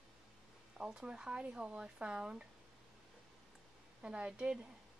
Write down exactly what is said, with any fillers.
ultimate hidey hole I found, and I did